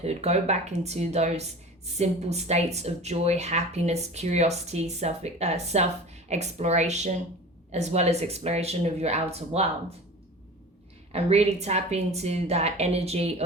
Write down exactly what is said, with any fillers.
Go back into those simple states of joy, happiness, curiosity, self uh, self exploration, as well as exploration of your outer world, and really tap into that energy of